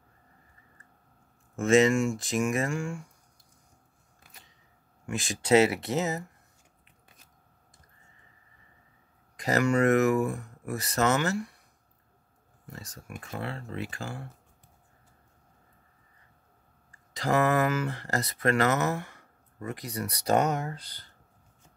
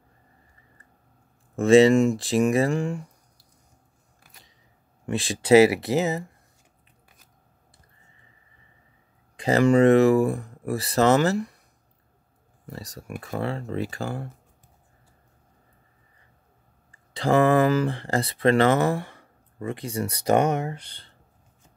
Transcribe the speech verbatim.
Lin Jingen. Misha Tate again. Kamaru Usman. Nice looking card. Recon. Tom Aspinall. Rookies and Stars.